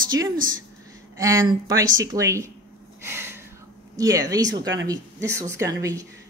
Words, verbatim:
costumes, and basically, yeah, these were going to be, this was going to be